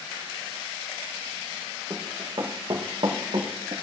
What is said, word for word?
(no speech)